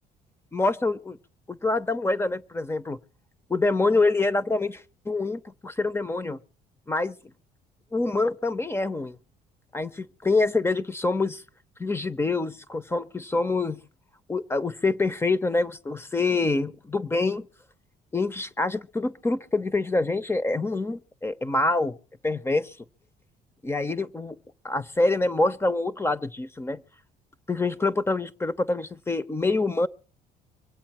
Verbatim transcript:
Mostra o, o outro lado da moeda, né? Por exemplo, o demônio, ele é naturalmente ruim por, por ser um demônio, mas o humano também é ruim. A gente tem essa ideia de que somos filhos de Deus, que somos o, o ser perfeito, né? O, o ser do bem. E a gente acha que tudo, tudo que for diferente da gente é, é ruim, é, é mal, é perverso. E aí ele, o, a série, né, mostra um outro lado disso, né? Principalmente pelo protagonista, pelo protagonista ser meio humano